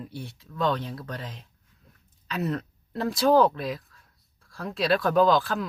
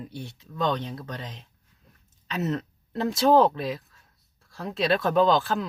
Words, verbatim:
อีเว้าหยังก็บ่ได้อันน้ำโชคเด้สังเกตได้ข่อยบ่เว้าค